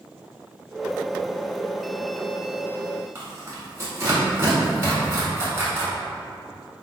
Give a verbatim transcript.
(no speech)